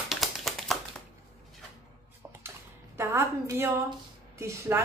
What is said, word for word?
Da haben wir die Schlange